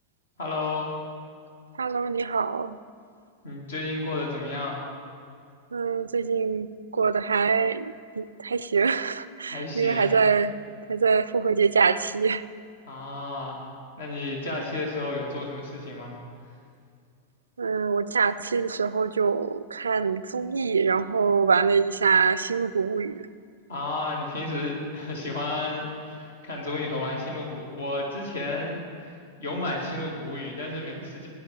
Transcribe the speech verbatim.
Hello，Hello，你好。你最近过得怎么样？嗯，最近过得还还行，还因为还行在还在复活节假期。啊？那你假期的时候有做什么事情吗？嗯，我假期的时候就看综艺，然后玩了一下《星露谷物语》。啊，你平时喜欢看综艺和玩《星露谷》？我之前有买《星露谷物语》，但是没有时间